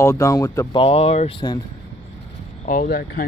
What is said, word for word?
all done with the bars and all that kind